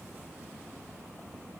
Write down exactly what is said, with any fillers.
(no speech)